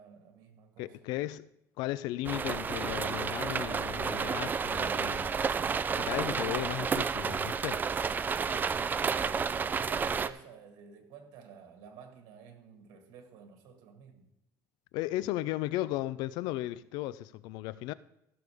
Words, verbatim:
¿Qué, qué es? ¿Cuál es el límite que se de, de cuenta la, la máquina es un reflejo de nosotros mismos? Eso me quedo, me quedo con, pensando que dijiste vos eso, como que al final